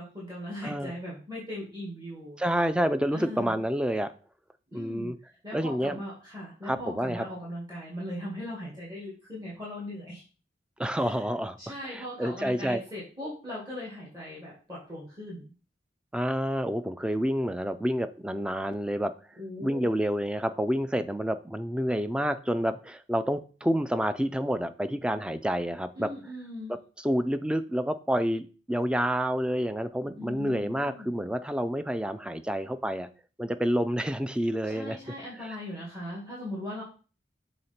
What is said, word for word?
คุณกำลังหายใจเออ แบบไม่เต็มอิ่มอยู่ ใช่ ๆ มันจะรอู้า สึกประมาณนั้นเลยอะ ออืืม ม แล้แล้วอย่างเงีออกก้ัย บมา ค่ะ แลค้วรับ ผม วพอออกก่าไงครกลับมาับ? ออกกำลังกาย มันเลยทำให้เราหายใจได้ลึกขึ้นไง เพราะเราเหนื่อย อ๋อ ใช่ พอเออ ใชออกกำลังกา่ ๆ ยเสร็จปุ๊บ เราก็เลยหายใจแบบปลอดโปร่งขึ้น อา โอ้ ผมเคยวิ่งเหมือนกันแบบวิ่งแบบนาน ๆ เลยแบบโอ้โวิ่งฮ เร็ว ๆ อย่างเงี้ยครับ พอวิ่งเสร็จอะมันแบบมันเหนื่อยมากจนแบบเราต้องทุ่มสมาธิทั้งหมดอะไปที่การหายใจอะครับ อืแบบ ม ๆ แบบสูดลึก ๆ แล้วก็ปล่อยยาว ๆ เลยอย่างงั้น เพราะมัน อืมันเหนื่อยมาก คม ือเหมือนว่าถ้าเราไม่พยายามหายใจเข้าไปอะ มันจะเป็นลม ได้ทันทีเลย ใอย่างงั้น ช่ ๆ อันตรายอยู่นะคะ ถ้าสมมุติว่าเรา